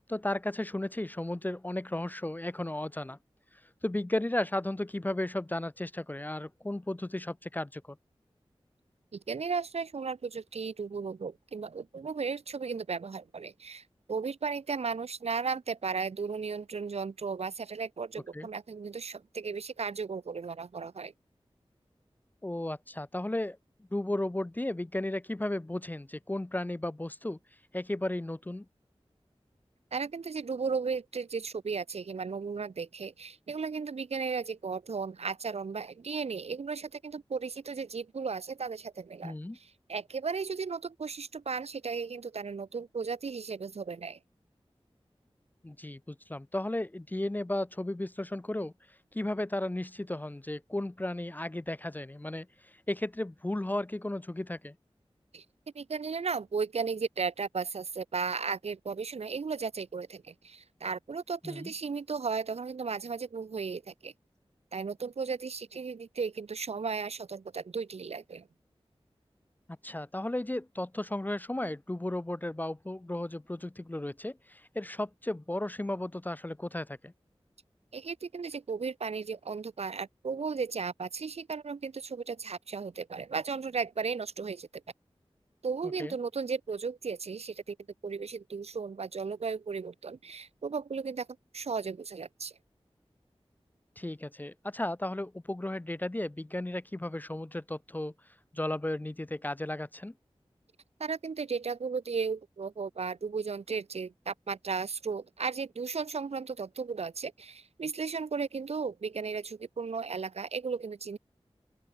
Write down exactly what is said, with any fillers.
তো তার কাছে শুনেছি সমুদ্রের অনেক রহস্য এখনো অজানা। তো বিজ্ঞানীরা সাধারণত কিভাবে এসব জানার চেষ্টা করে আর কোন পদ্ধতি সবচেয়ে কার্যকর? বিজ্ঞানীরা আসলে সোলার প্রযুক্তি, ডুবোরোবট কিংবা উপগ্রহের ছবি কিন্তু ব্যবহার করে। গভীর পানিতে মানুষ না নামতে পারায় দূর নিয়ন্ত্রণ যন্ত্র বা স্যাটেলাইট ওকে। পর্যবেক্ষণ এখন কিন্তু সব থেকে বেশি কার্যকর বলে মনে করা হয়। ও আচ্ছা, তাহলে ডুবো রোবট দিয়ে বিজ্ঞানীরা কিভাবে বোঝেন যে কোন প্রাণী বা বস্তু একেবারেই নতুন? তারা কিন্তু যে ডুবোরোবটের যে ছবি আছে কিংবা নমুনা দেখে এগুলো কিন্তু বিজ্ঞানীরা যে গঠন, আচরণ বা ডিএনএ এগুলোর সাথে কিন্তু পরিচিত যে জীবগুলো আছে তাদের সাথে মেলান। হুম। একেবারেই যদি নতুন বৈশিষ্ট্য পান সেটাকে কিন্তু তারা নতুন প্রজাতি হিসেবে ধরে নেয়। জি, বুঝলাম। তাহলে ডিএনএ বা ছবি বিশ্লেষণ করেও কিভাবে তারা নিশ্চিত হন যে কোন প্রাণী আগে দেখা যায়নি? মানে এক্ষেত্রে ভুল হওয়ার কি কোনো ঝুঁকি থাকে? এই বিজ্ঞানীরা না বৈজ্ঞানিক যে ডেটা বাস আছে বা আগের গবেষণা এগুলো যাচাই করে থাকে। তারপরেও তথ্য হুম। যদি সীমিত হয় তখন কিন্তু মাঝে মাঝে ভুল হয়েই থাকে। তাই নতুন প্রজাতির স্বীকৃতি দিতে কিন্তু সময় আর সতর্কতা দুইটিই লাগে। আচ্ছা, তাহলে এই যে তথ্য সংগ্রহের সময় ডুবো রোবটের বা উপগ্রহ যে প্রযুক্তিগুলো রয়েছে, এর সবচেয়ে বড় সীমাবদ্ধতা আসলে কোথায় থাকে? এক্ষেত্রে কিন্তু যে গভীর পানির যে অন্ধকার আর প্রবল যে চাপ আছে সে কারণেও কিন্তু ছবিটা ঝাপসা হতে পারে বা যন্ত্রটা একবারেই নষ্ট হয়ে যেতে পারে। তবুও ওকে। কিন্তু নতুন যে প্রযুক্তি আছে সেটাতে কিন্তু পরিবেশের দূষণ বা জলবায়ু পরিবর্তন প্রভাবগুলো কিন্তু এখন খুব সহজে বোঝা যাচ্ছে। ঠিক আছে। আচ্ছা, তাহলে উপগ্রহের ডেটা দিয়ে বিজ্ঞানীরা কিভাবে সমুদ্রের তথ্য জলবায়ুর নীতিতে কাজে লাগাচ্ছেন? তারা কিন্তু এই ডেটাগুলো দিয়ে উপগ্রহ বা ডুবোযন্ত্রের যে তাপমাত্রা, স্রোত আর যে দূষণ সংক্রান্ত তথ্যগুলো আছে বিশ্লেষণ করে কিন্তু বিজ্ঞানীরা ঝুঁকিপূর্ণ এলাকা এগুলো কিন্তু চিহ্নিত